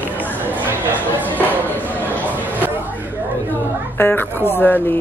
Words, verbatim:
Echt gezellig.